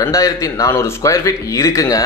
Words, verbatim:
ரெண்டாயிரத்தி நானூறு square feet இருக்குங்க.